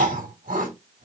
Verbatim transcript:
(no speech)